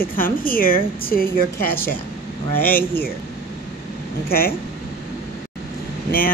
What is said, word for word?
to come here to your Cash App right here. Okay. Now